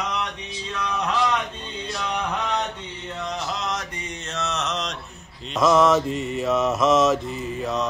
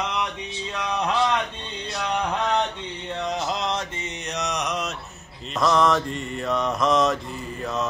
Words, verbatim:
هادي يا هادي يا هادي يا هادي يا هادي يا هادي يا